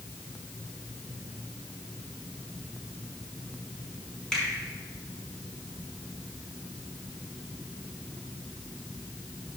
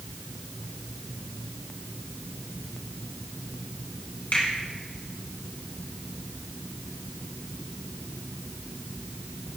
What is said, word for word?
(no speech)